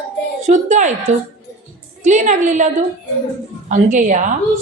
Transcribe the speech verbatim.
ಶುದ್ಧ ಆಯಿತು, ಕ್ಲೀನ್ ಆಗಲಿಲ್ಲ ಅದು ಹಂಗೆಯಾ?